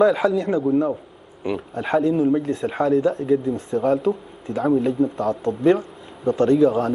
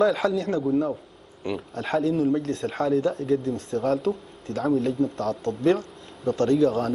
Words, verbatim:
طيب الحل نحن قلناه، الحل انه المجلس الحالي ده يقدم استقالته، تدعم اللجنه بتاع التطبيع بطريقه قانونيه.